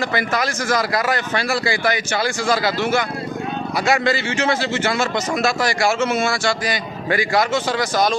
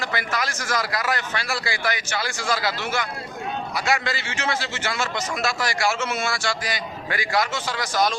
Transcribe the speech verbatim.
पैंतालीस हज़ार कर रहा है, फाइनल कहता है चालीस हज़ार का दूंगा। अगर मेरी वीडियो में से कोई जानवर पसंद आता है, कार्गो मंगवाना चाहते हैं, मेरी कार्गो सर्विस ऑल